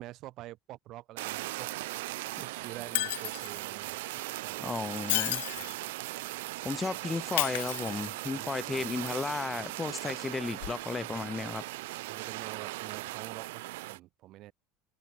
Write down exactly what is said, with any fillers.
Mas sua pai é pop rock, ela éอยู่ได้หนึ่งโอเคอ๋อผมชอบพิงค์ฟลอยด์ครับผมพิงค์ฟลอยด์เทมอิมพาล่าพวกไซเคเดลิกล็อกอะไรประมาณนี้ครับ